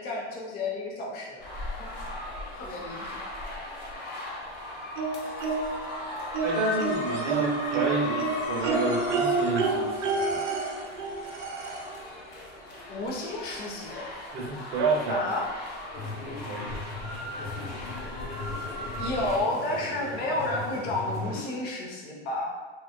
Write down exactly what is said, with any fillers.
这样纠结了一个小时，特别理解。哎，但是你们的表演里有没有无心书写？无心书写？就是不要拿。有，但是没有人会找无心实习吧？